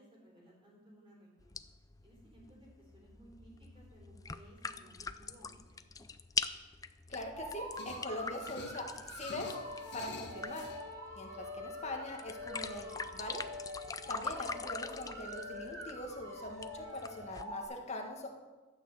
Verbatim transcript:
se revela tanto en una región. Tiene siguientes expresiones muy típicas de los países. Claro que sí. En Colombia se usa si ves para confirmar, mientras que en España es común el vale. También hay regiones donde los diminutivos se usan mucho para sonar más cercanos